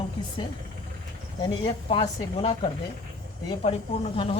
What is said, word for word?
किससे, यानी एक पाँच से गुना कर दे तो ये परिपूर्ण घन हो